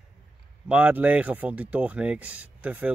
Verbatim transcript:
Maar het leger vond hij toch niks. Te veel